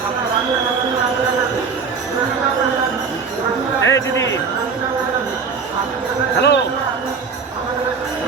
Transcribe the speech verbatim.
এই দিদি হ্যালো।